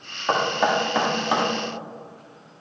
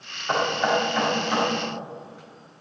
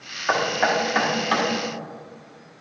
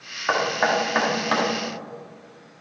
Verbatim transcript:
(no speech)